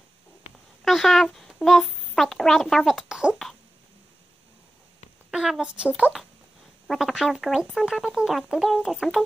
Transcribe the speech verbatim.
I have this, like, red velvet cake. I have this cheesecake with, like, a pile of grapes on top, I think, or, like, blueberries or something.